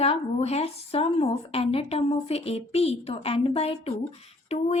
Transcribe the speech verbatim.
वो है सम of N term of A P, तो एन बाय टू टू